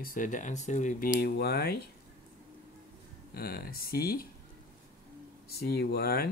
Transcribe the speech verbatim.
So the answer will be Y uh, C C one